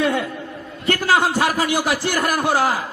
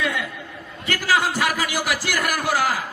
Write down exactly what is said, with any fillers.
कितना हम झारखंडियों का चीर हरण हो रहा है।